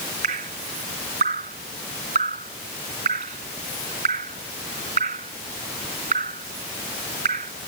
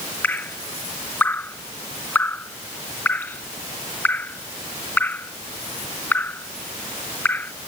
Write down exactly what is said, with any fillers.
(no speech)